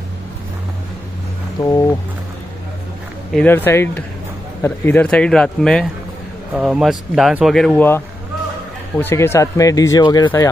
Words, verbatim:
तो इधर साइड इधर साइड रात में मस्त डांस वगैरह हुआ, उसी के साथ में डीजे वगैरह था।